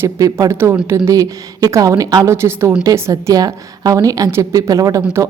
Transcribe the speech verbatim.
చెప్పి పడుతూ ఉంటుంది. ఇక అవని ఆలోచిస్తూ ఉంటే సత్య అవని అని చెప్పి పిలవడంతో